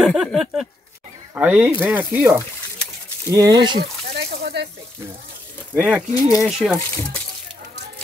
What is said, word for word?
Aí vem aqui, ó, e enche. Peraí que eu vou descer. Vem aqui e enche, ó.